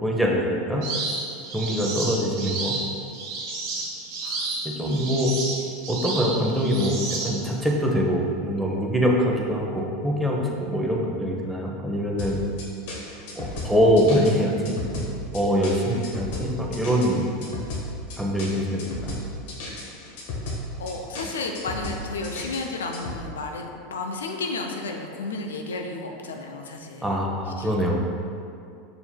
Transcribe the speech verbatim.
보이지 않습니까? 용기가 떨어지시는 거. 좀 뭐 어떤가요? 감정이 뭐 약간 자책도 되고 뭔가 무기력하기도 하고 포기하고 싶고 뭐 이런 감정이 드나요? 아니면은 어, 더 많이 해야지, 더 열심히 해야지 막 이런 감정이 드시는가요? 어, 사실 만약에 더 열심히 해야지라는 말에 마음이 생기면 제가 이 고민을 얘기할 이유가 없잖아요, 사실. 아, 그러네요.